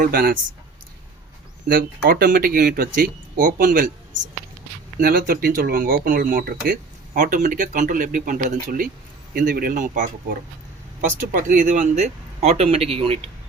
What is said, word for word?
panels. The automatic unit வச்சு open well நிலத்தொட்டின்னு சொல்லுவாங்க open well மோட்டருக்கு ஆட்டோமேட்டிக்காக கண்ட்ரோல் எப்படி பண்ணுறதுன்னு சொல்லி இந்த வீடியோவில் நம்ம பார்க்க போகிறோம். ஃபஸ்ட்டு பார்த்தீங்கன்னா இது வந்து ஆட்டோமேட்டிக் யூனிட்.